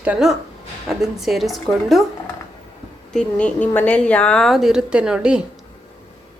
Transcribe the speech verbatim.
ಇಷ್ಟನೋ ಅದನ್ನು ಸೇರಿಸ್ಕೊಂಡು ತಿನ್ನಿ. ನಿಮ್ಮ ಮನೇಲಿ ಯಾವ್ದು ಇರುತ್ತೆ ನೋಡಿ